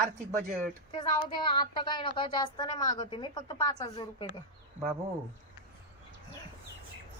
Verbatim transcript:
आर्थिक बजेट ते जाऊ दे, आता काही नका, जास्त नाही मागवते मी, फक्त पाच हजार रुपये द्या. बाबू